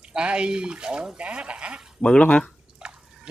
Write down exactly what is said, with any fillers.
Đây, trời ơi, cá đã. Bự lắm hả?